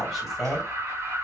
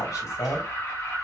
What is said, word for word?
she said.